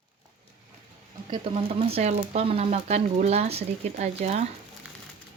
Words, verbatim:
Oke teman-teman, saya lupa menambahkan gula sedikit aja.